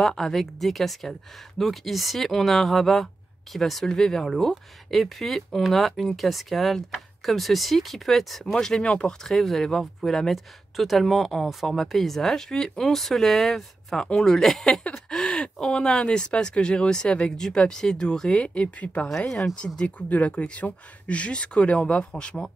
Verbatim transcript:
avec des cascades. Donc ici, on a un rabat qui va se lever vers le haut. Et puis, on a une cascade comme ceci qui peut être... Moi, je l'ai mis en portrait. Vous allez voir, vous pouvez la mettre totalement en format paysage. Puis, on se lève... Enfin, on le lève. On a un espace que j'ai rehaussé avec du papier doré. Et puis, pareil, une petite découpe de la collection jusqu'au lait en bas, franchement.